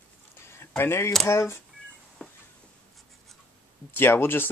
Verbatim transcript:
And there you have, yeah, we'll just